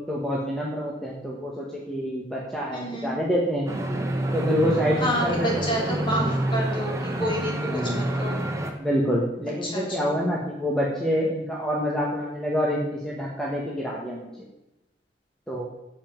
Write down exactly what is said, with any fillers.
तो बहुत विनम्र होते हैं, तो वो सोचे कि बच्चा है तो जाने देते हैं, तो फिर वो साइड से हाँ, कि निकल बच्चा जाते है तो माफ़ कर दो कि कोई नहीं तू कुछ मत करो। हैं। बिल्कुल, लेकिन अच्छा, फिर क्या हुआ अच्छा। ना कि वो बच्चे इनका और मज़ाक उड़ाने लगे और इन इसे धक्का देके गिरा दिया नीचे। तो